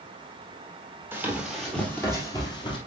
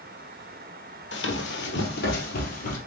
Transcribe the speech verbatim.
(no speech)